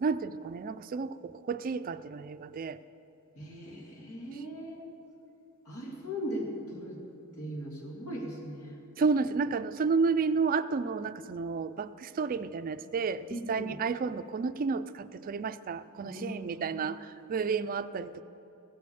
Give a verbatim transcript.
なんていうんですかね、なんかすごくこう心地いい感じの映画で。ええ、iPhone で撮るっていうのはすごいですね。そうなんですよ。なんかあの、そのムービーの後のなんかそのバックストーリーみたいなやつで、実際に うん iPhone のこの機能を使って撮りました、このシーンみたいなムービーもあったりと